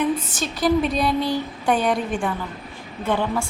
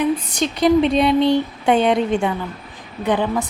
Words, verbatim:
Chicken biryani తయారీ విధానం. గరం మసాలా